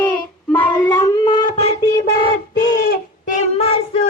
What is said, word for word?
Mallamma పతిభక్తి తిమ్మసు